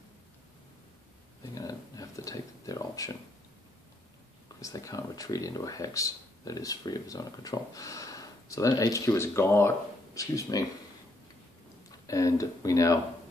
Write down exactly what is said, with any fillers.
they're going to have to take their option, because they can't retreat into a hex that is free of zone of control. So then H Q is gone, excuse me, and we now